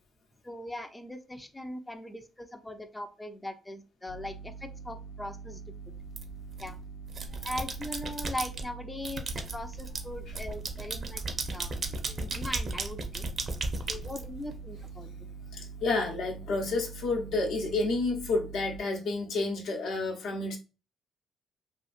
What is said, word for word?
So yeah, in this session, can we discuss about the topic that is the like effects of processed food? Yeah, as you know, like nowadays the processed food is very much uh, in demand, I would say. So what do you think about this? Yeah, like processed food uh, is any food that has been changed uh, from its